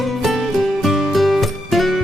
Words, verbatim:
(no speech)